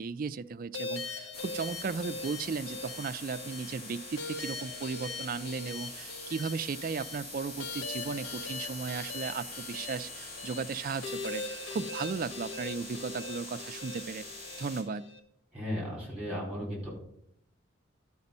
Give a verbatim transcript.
এগিয়ে যেতে হয়েছে এবং খুব চমৎকারভাবে বলছিলেন যে তখন আসলে আপনি নিজের ব্যক্তিত্বে কিরকম পরিবর্তন আনলেন এবং কিভাবে সেটাই আপনার পরবর্তী জীবনে কঠিন সময়ে আসলে আত্মবিশ্বাস জোগাতে সাহায্য করে। খুব ভালো লাগলো আপনার এই অভিজ্ঞতাগুলোর কথা শুনতে পেরে। ধন্যবাদ। হ্যাঁ, আসলে আমারও কিন্তু